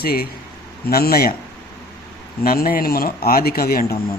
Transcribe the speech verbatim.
నన్నయ్య నన్నయ్యని మనం ఆది కవి అంటాం అన్నమాట.